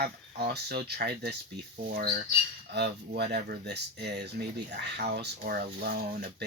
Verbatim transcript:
I've also tried this before of whatever this is, maybe a house or a loan, a